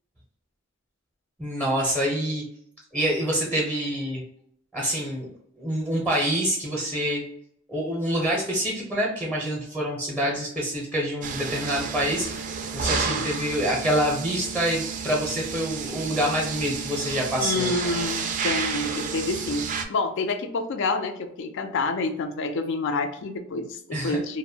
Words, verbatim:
Nossa, e, e, e você teve, assim, um, um país que você, ou um lugar específico, né? Porque imagino que foram cidades específicas de um determinado país. Você acha que teve aquela vista e para você foi o, o lugar mais bonito que você já passou? Hum, teve, teve sim. Bom, teve aqui em Portugal, né, que eu fiquei encantada, e tanto é que eu vim morar aqui depois, depois de